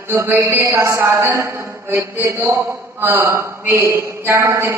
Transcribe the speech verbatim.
तो बैठने का साधन बैठते तो वे क्या होते